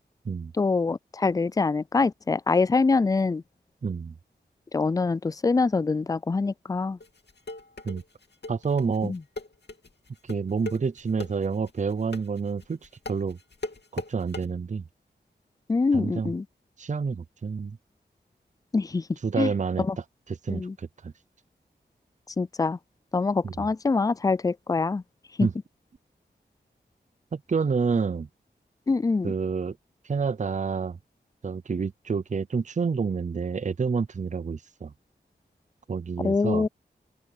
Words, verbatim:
음, 또 잘 늘지 않을까? 이제 아예 살면은 음, 이제 언어는 또 쓰면서 는다고 하니까. 그러니까. 가서 뭐, 음. 이렇게 몸 부딪히면서 영어 배우고 하는 거는 솔직히 별로 걱정 안 되는데, 음, 음, 당장 음. 시험이 걱정이네. 두 달 만에 너무, 딱 됐으면 음, 좋겠다, 진짜. 진짜 너무 음, 걱정하지 마. 잘 될 거야. 음. 학교는 응, 응. 그 캐나다 저기 위쪽에 좀 추운 동네인데 에드먼튼이라고 있어. 거기에서 오,